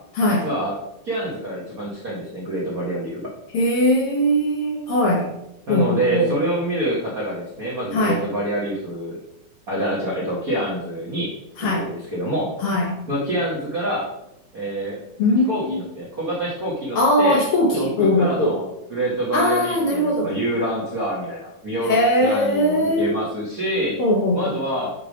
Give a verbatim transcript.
はい。実はケアンズから一番近いんですね、グレートバリアリーフが。へえ、はい。なので、それを見る方がですね、まずグレートバリアリーフ、はい、あ、じゃあ違う、えっと、ケアンズに行くんですけども、はい。そのケアンズから、えー、飛行機に乗って、小型飛行機に乗って、飛行機そこからのグレートバリアリーフの遊覧ツアーみたいな、見下ろすツアーにも行けますし、まずは、